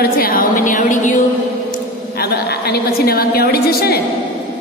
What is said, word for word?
છે how many આવડી ગયું. આગળ આની પછીના વાક્ય આવડી જશે ને.